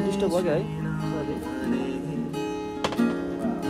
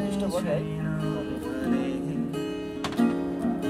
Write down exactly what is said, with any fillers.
(no speech)